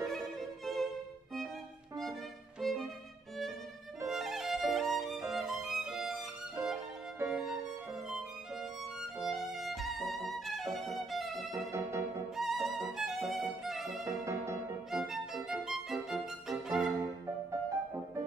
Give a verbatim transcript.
(no speech)